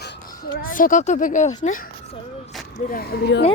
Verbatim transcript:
Sokak köpekleri var. Ne? Ne?